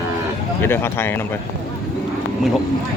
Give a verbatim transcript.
เดี๋ยวเดี๋ยวหาไทยนำไปหมื่นหก